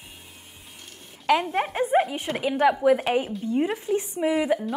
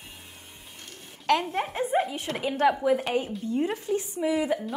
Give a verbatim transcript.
And that is it. You should end up with a beautifully smooth,